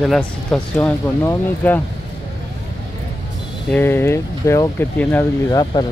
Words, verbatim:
De la situación económica, eh, veo que tiene habilidad para